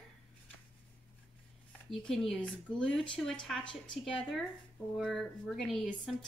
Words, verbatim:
You can use glue to attach it together, or we're going to use some